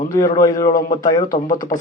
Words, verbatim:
ಒಂದು ಎರಡು ಐದು ಏಳು ಒಂಬತ್ತು ಆಗಿರೋ ತೊಂಬತ್ತು ಪರ್ಸೆಂಟ್